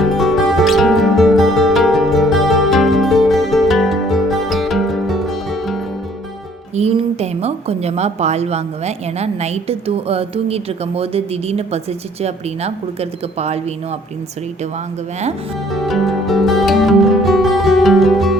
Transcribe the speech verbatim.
Evening time கொஞ்சமாக பால் வாங்குவேன். ஏன்னா நைட்டு தூ தூங்கிட்டு இருக்கும்போது திடீர்னு பசிச்சிச்சு அப்படின்னா கொடுக்கறதுக்கு பால் வேணும் அப்படின்னு சொல்லிட்டு வாங்குவேன்.